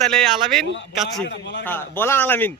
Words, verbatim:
তাহলে আলামিন কাচ্চি, হ্যাঁ বলান আলামিন।